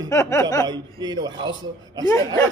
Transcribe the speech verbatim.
You talking about you, you ain't no houser. I said, I